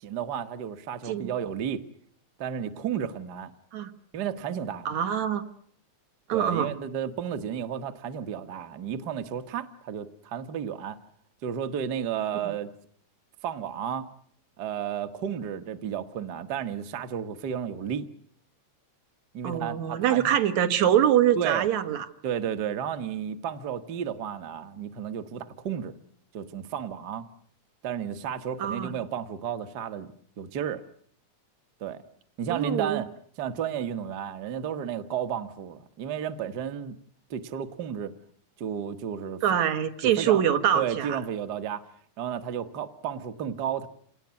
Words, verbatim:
紧的话，它就是杀球比较紧有力，但是你控制很难，啊因为它弹性大。啊，嗯对，因为它嗯它绷得紧以后，它弹性比较大，你一碰那球，它它就弹得特别远，就是说对那嗯个放网呃控制这比较困难，但是你的杀球会非常有力，因为它它哦，那就弹性。看你的球路是咋对样了。对对对，然后你磅数要低的话呢，你可能就主打控制，就总放网，但是你的杀球肯定就没有啊，磅数高的杀的有劲儿。对，你像林哦，丹，像专业运动员，人家都是那个高磅数的，因为人本身对球的控制就就是非对，就非常技术有道对，技术家。非常到家，然后呢，他就高磅数更高，他